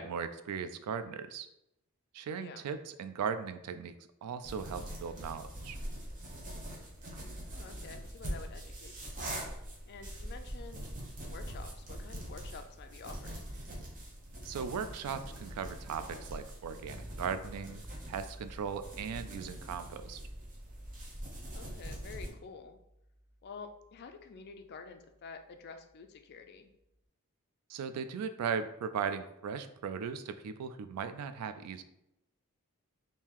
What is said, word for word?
more experienced gardeners. Sharing Yeah. tips and gardening techniques also helps build knowledge. Oh, okay. I see where that would educate. And you mentioned workshops. What kind of workshops might be offered? So, workshops can cover topics like organic gardening, pest control, and using compost. Okay, very cool. Well, how do community gardens affect address food security? So, they do it by providing fresh produce to people who might not have easy